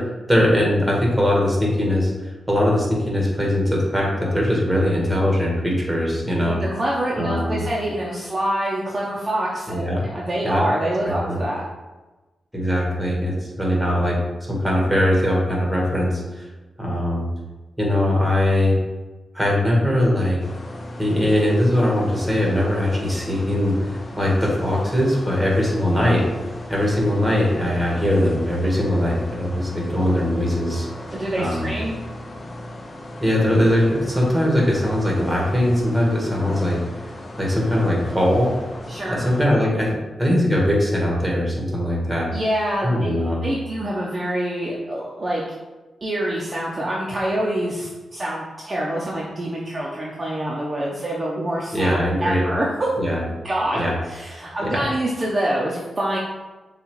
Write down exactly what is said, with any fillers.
There and I think a lot of the sneakiness a lot of the sneakiness plays into the fact that they're just really intelligent creatures, you know? They're clever, you know, they Um say, you know, "Sly, clever fox," and, Yeah. uh, they Yeah, are, they live up to exactly. that. Exactly, it's really not like some kind of fairy tale kind of reference. Um, you know, I I've never, like a and this is what I wanted to say, I've never actually seen, like, the foxes, but every single night every single night, I I hear them every single night, they're always, like, doing their noises, Do they um scream? Yeah, they're they're like sometimes, like, it sounds like laughing, sometimes it sounds like like some kinda, like, call, uh, Sure. some kinda, like, I I think it's like a vixen out there or something like that. I Yeah, don't they know. they do have a very, uh, like, eerie sound to I mean, coyotes sound terrible, they sound like demon children playing out in the woods, they have the worst Yeah, I sound agree. ever. Yeah. God. Yeah. I'm Yeah. not used to those, fine